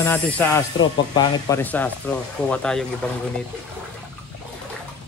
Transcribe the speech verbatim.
natin sa Astro, pag pangit pa rin sa Astro, kuha tayong ibang unit.